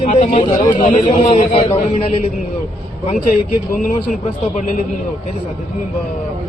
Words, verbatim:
document आलेले तुमच्याजवळ, मागच्या एक एक दोन दोन वर्षांनी प्रस्ताव पडलेले तुमच्याजवळ, त्याच्यासाठी तुम्ही